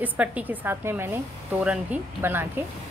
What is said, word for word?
इस पट्टी के साथ में मैंने तोरण भी बना के